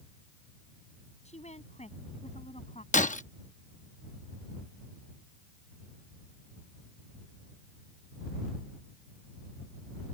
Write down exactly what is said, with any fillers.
She ran quick, with a little cry.